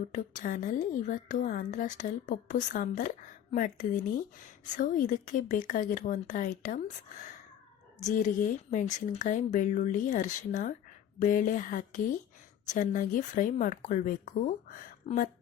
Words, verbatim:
YouTube channel. ಇವತ್ತು Andhra style Pappu sambar ಮಾಡ್ತಿದ್ದೀನಿ. So ಇದಕ್ಕೆ ಬೇಕಾಗಿರುವಂಥ ಐಟಮ್ಸ್: ಜೀರಿಗೆ, ಮೆಣಸಿನ್ಕಾಯಿ, ಬೆಳ್ಳುಳ್ಳಿ, ಅರಿಶಿನ, ಬೇಳೆ ಹಾಕಿ ಚೆನ್ನಾಗಿ ಫ್ರೈ ಮಾಡ್ಕೊಳ್ಬೇಕು. ಮತ್ತು